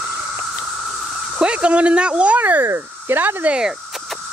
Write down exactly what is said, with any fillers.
Quit going in that water. Get out of there.